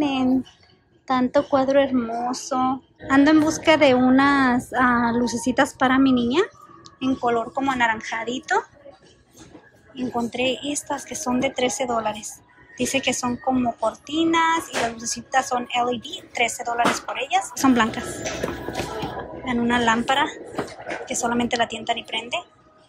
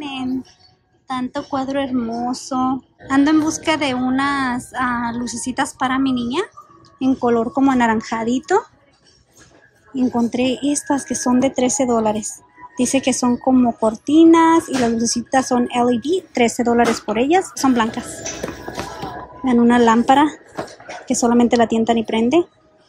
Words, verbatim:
Miren, tanto cuadro hermoso. Ando en busca de unas uh, lucecitas para mi niña en color como anaranjadito. Encontré estas que son de trece dólares. Dice que son como cortinas y las lucecitas son L E D, trece dólares por ellas. Son blancas. Vean, una lámpara que solamente la tientan y prende.